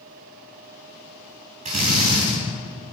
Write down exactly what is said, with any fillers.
(no speech)